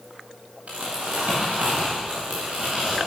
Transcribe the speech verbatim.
(no speech)